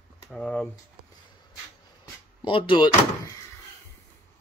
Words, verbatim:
Um, might do it.